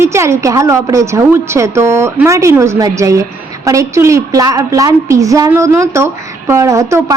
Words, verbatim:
વિચાર્યું કે હાલો આપણે જવું જ છે તો માર્ટિનોઝમાં જ જઈએ, પણ એકચ્યુઅલી પ્લાન પિઝાનો નહોતો, પણ હતો